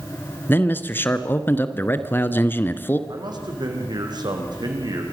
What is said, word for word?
Then Mister Sharp opened up the Red Cloud's engine at full... I must have been here some ten years.